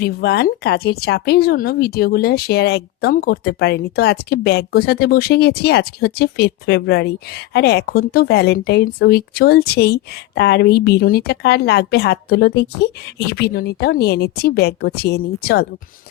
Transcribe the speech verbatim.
Everyone, কাজের চাপের জন্য ভিডিওগুলো শেয়ার একদম করতে পারিনি। তো আজকে ব্যাগ গোছাতে বসে গেছি। আজকে হচ্ছে ফিফথ ফেব্রুয়ারি, আর এখন তো ভ্যালেন্টাইন্স উইক চলছেই। তার এই বিনুনিটা কার লাগবে হাত তুলো দেখি। এই বিনুনিটাও নিয়ে নিচ্ছি, ব্যাগ গুছিয়ে নিই। চলো,